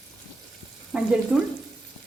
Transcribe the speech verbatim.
மஞ்சள் தூள்,